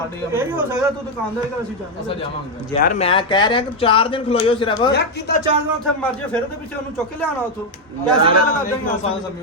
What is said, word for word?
ਇਹ ਵੀ ਹੋ ਸਕਦਾ ਤੂੰ ਦੁਕਾਨਦਾਰੀ ਕਰ ਅਸੀਂ ਜਾਣਾ ਅਸਾਂ ਜਾਵਾਂਗੇ ਯਾਰ ਮੈਂ ਕਹਿ ਰਿਹਾ ਕਿ ਚਾਰ ਦਿਨ ਖਲੋਇਓ ਸਿਰਫ ਯਾਰ ਕਿਤਾ ਚਾਰ ਦਿਨ ਉੱਥੇ ਮਰ ਜੇ ਫਿਰ ਉਹਦੇ ਪਿੱਛੇ ਉਹਨੂੰ ਚੁੱਕ ਕੇ ਲਿਆਣਾ ਉੱਥੋਂ ਪੈਸੇ ਨਾਲ ਕਰ ਦੇਂਗੇ